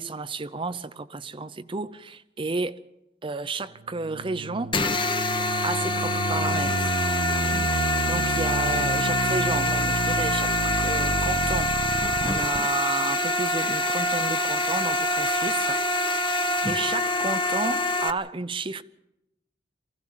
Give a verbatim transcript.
son assurance, sa propre assurance et tout. Et euh, chaque euh, région a ses propres paramètres. Donc il y a chaque région, donc, je dirais chaque euh, canton, on a un peu plus d'une trentaine de cantons dans toute la Suisse. Et chaque canton a une chiffre